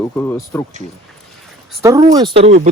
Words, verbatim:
структуры. Старое, старое